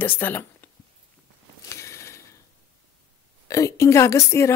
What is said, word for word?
സ്ഥലം. இங்கு அகஸ்தியர்